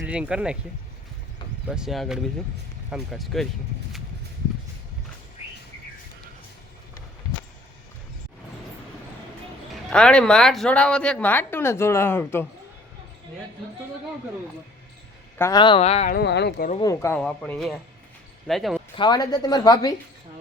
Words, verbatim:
Editing કરી નાખીએ પછી આગળ બીજું કામકાજ કરીએ. આને માઠ જોડાવો તો એક માટું ને જોડાવ તો કામ આણું આણું કરવું કામ આપણે અહીંયા લઈ જાઉં ખાવાને જ દે તમારી ભાભી